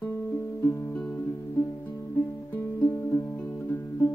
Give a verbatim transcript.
(no speech)